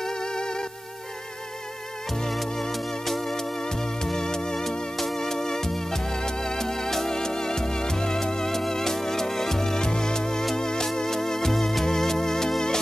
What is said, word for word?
(no speech)